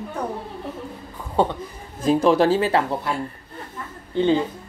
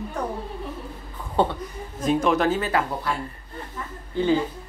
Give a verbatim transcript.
โตสิงโตตัวนี้ไม่ต่ำกว่าพันอีหลี